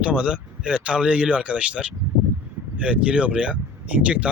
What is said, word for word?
tutamadı. Evet tarlaya geliyor arkadaşlar. Evet geliyor buraya. İnecek daha.